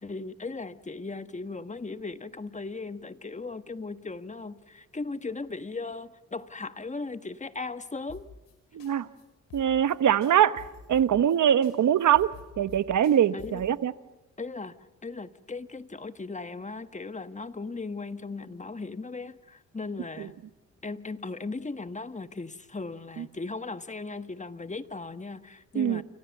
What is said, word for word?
Thì ý là chị à, chị vừa mới nghỉ việc ở công ty với em tại kiểu ờ, cái môi trường nó cái môi trường nó bị ờ, độc hại quá nên chị phải out sớm. À, ừ, hấp dẫn đó, em cũng muốn nghe, em cũng muốn thống. Chị chị kể em liền, Ý, trời gấp gấp. ý là ý là cái cái chỗ chị làm á kiểu là nó cũng liên quan trong ngành bảo hiểm đó bé, nên là em em ừ em biết cái ngành đó mà thì thường là chị không có làm sale nha, chị làm về giấy tờ nha, nhưng mà Ừ.